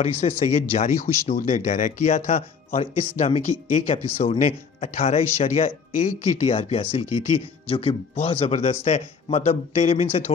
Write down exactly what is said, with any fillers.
और इसे सैयद जारी खुशनूद ने डायरेक्ट किया था और इस ड्रामे की एक एपिसोड ने अठारह इशारिया एक की टीआरपी हासिल की थी, जो कि बहुत ज़बरदस्त है। मतलब तेरे बिन से